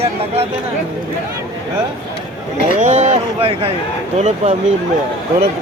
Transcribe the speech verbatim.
दोनों दोनों